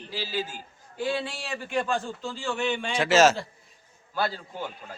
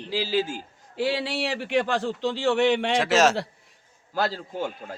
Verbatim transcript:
ਨੇਲੇ ਦੀ ਇਹ ਨਹੀਂ ਹੈ ਵੀ ਕਿਸੇ ਪਾਸ ਉੱਤੋਂ ਦੀ ਹੋਵੇ ਮੈਂ ਮੱਝ ਨੂੰ ਖੋਲ ਥੋੜਾ